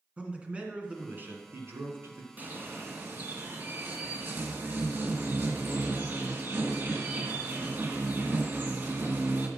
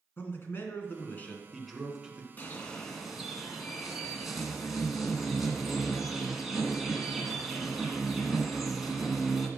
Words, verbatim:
From the commander of the militia, he drove to the...